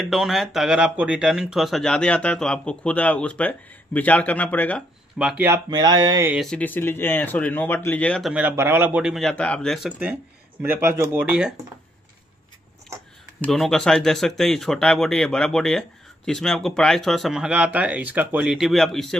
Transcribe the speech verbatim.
Down है, तो अगर आपको रिटर्निंग थोड़ा सा ज़्यादा आता है तो आपको खुद उस पर विचार करना पड़ेगा। बाकी आप मेरा ए सी डी सी लीजिए, सॉरी नोवाट लीजिएगा तो मेरा बड़ा वाला बॉडी में जाता है। आप देख सकते हैं मेरे पास जो बॉडी है, दोनों का साइज देख सकते हैं, ये छोटा है बॉडी, ये बड़ा बॉडी है। तो इसमें आपको प्राइस थोड़ा सा महंगा आता है, इसका क्वालिटी भी आप इससे